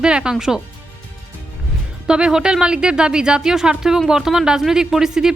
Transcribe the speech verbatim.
একাংশ। তবে হোটেল মালিকদের দাবি, জাতীয় স্বার্থ এবং বর্তমান রাজনৈতিক পরিস্থিতির